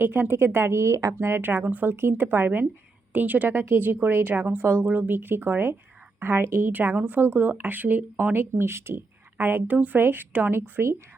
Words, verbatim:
এখান থেকে দাঁড়িয়ে আপনারা ড্রাগন ফল কিনতে পারবেন। তিনশো টাকা কেজি করে এই ড্রাগন ফলগুলো বিক্রি করে। আর এই ড্রাগন ফলগুলো আসলে অনেক মিষ্টি আর একদম ফ্রেশ, টনিক ফ্রি।